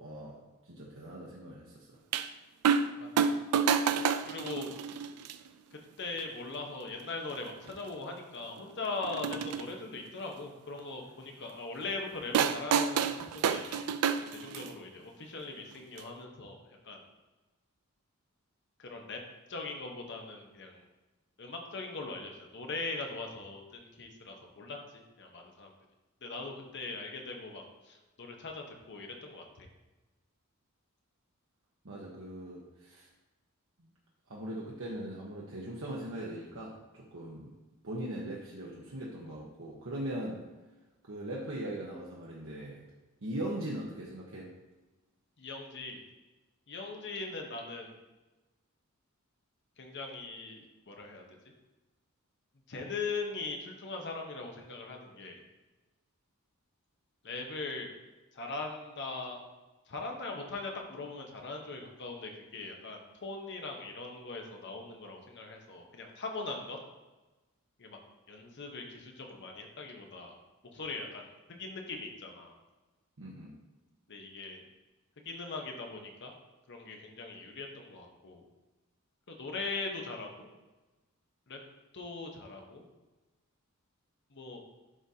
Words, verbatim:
와 진짜 대단하다 생각을 했었어. 그리고 그때 몰라서 옛날 노래 막 찾아보고 하니까 혼자 냈던 노래들도 있더라고. 그런 거 보니까 아, 원래부터 랩을 잘하는 분들 대중적으로 이제 Officially Missing You 하면서 약간 그런 랩적인 것보다는 그냥 음악적인 걸로 알려줘요. 노래가 좋아서 뜬 케이스라서 몰랐지 그냥 많은 사람들이. 근데 나도 그때 알게 되고 막 노래 찾아 듣고 이랬던 것 같아. 맞아. 그 아무래도 그때는 아무래도 대중성을 생각해야 되니까 조금 본인의 랩 실력을 좀 숨겼던 것 같고. 그러면 그 래퍼 이야기가 나와서 말인데 이영진 어떻게 생각해? 이영지 이영지는 나는 굉장히 뭐라 해야 되지? 재능이 출중한 사람이라고 생각을 하는 게 랩을 잘한다, 잘한다냐 못하냐 딱 물어보면 잘하는 쪽에 가까운데 그게 약간 톤이랑 이런 거에서 나오는 거라고 생각을 해서 그냥 타고난 것? 이게 막 연습을 기술적으로 많이 했다기보다 목소리가 약간 흑인 느낌이 있잖아. 음, 음. 근데 이게 흑인 음악이다 보니까 그런 게 굉장히 유리했던 것 같고 그리고 노래도 잘하고 랩도 잘하고 뭐